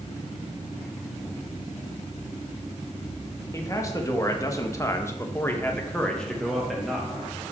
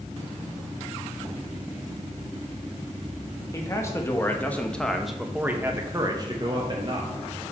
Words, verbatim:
He passed the door a dozen times before he had the courage to go up and knock.